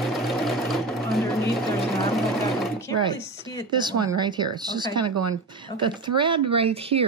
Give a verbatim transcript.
underneath there. You know, I don't know if that, you can't right. really see it. This one right here. It's okay. just kind of going, okay. The thread right here.